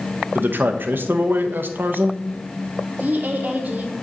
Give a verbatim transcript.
Did the tribe chase them away? Asked Tarzan. B A A G